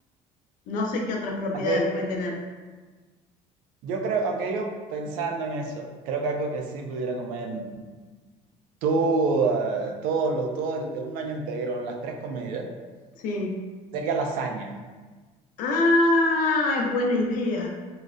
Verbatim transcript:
No sé qué otras propiedades Ok, puede tener. yo creo, aunque yo pensando en eso, creo que algo que sí pudiera comer todo, eh, todo, lo, todo el- un año entero, las tres comidas, Sí. sería lasaña. Ah, es buena idea.